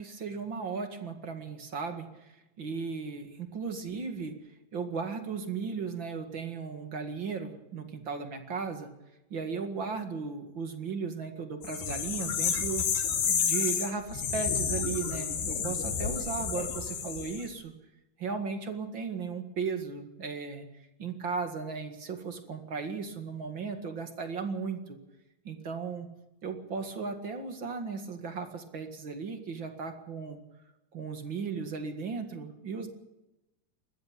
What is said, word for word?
seja uma ótima para mim, sabe? E, inclusive, eu guardo os milhos, né? Eu tenho um galinheiro no quintal da minha casa, e aí eu guardo os milhos, né, que eu dou para as galinhas dentro de garrafas pets ali, né? Eu posso até usar, agora que você falou isso, realmente eu não tenho nenhum peso é, em casa, né? E se eu fosse comprar isso no momento, eu gastaria muito. Então, eu posso até usar nessas garrafas pets ali, que já tá com, com os milhos ali dentro, e us-